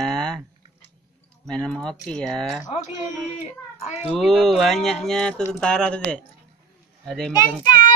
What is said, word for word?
Main sama Oki ya. Oki. Ayo tuh banyaknya tuh tentara tuh dek. Ada yang megang